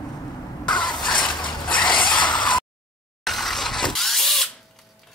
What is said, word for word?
(no speech)